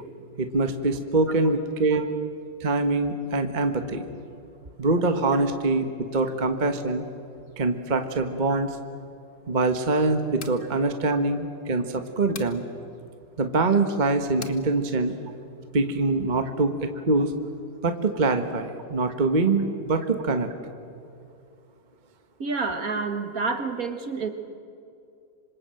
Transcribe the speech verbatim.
It must be spoken with care, timing, and empathy. Brutal honesty without compassion can fracture bonds, while silence without understanding can suffocate them. The balance lies in intention, speaking not to accuse but to clarify, not to win but to connect. Yeah, and that intention is